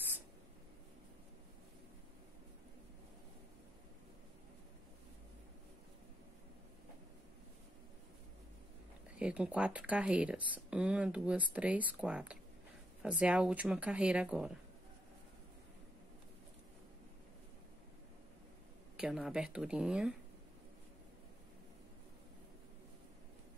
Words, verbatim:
Fiquei com quatro carreiras. Uma, duas, três, quatro. Fazer a última carreira agora. Aqui, ó, na aberturinha.